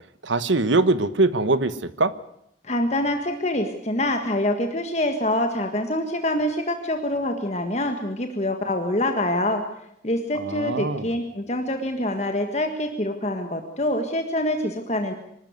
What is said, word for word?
다시 의욕을 높일 방법이 있을까? 간단한 체크리스트나 달력에 표시해서 작은 성취감을 시각적으로 확인하면 동기부여가 올라가요. 리스트 후 느낀 아, 긍정적인 변화를 짧게 기록하는 것도 실천을 지속하는